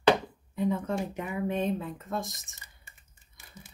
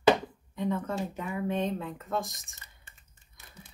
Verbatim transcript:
En dan kan ik daarmee mijn kwast